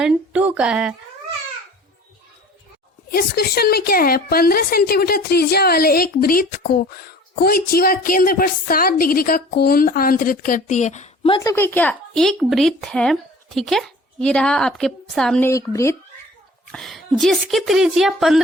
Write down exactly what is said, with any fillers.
To का है। इस क्वेश्चन में क्या है, पंद्रह सेंटीमीटर त्रिज्या वाले एक वृत्त को कोई जीवा केंद्र पर साठ डिग्री का कोण आंतरित करती है। मतलब कि क्या, एक वृत्त है, ठीक है, ये रहा आपके सामने एक वृत्त जिसकी त्रिज्या पंद्रह